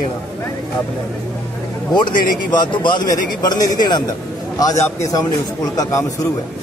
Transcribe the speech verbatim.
आपने वोट देने की बात तो बाद में रहेगी, बढ़ने नहीं देना अंदर। आज आपके सामने स्कूल का काम शुरू है।